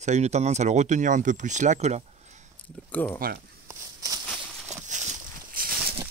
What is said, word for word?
Ça a une tendance à le retenir un peu plus là que là. D'accord. Voilà.